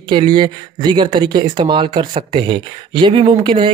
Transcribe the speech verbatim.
के लिए दीगर तरीके इस्तेमाल कर सकते हैं। ये भी मुमकिन है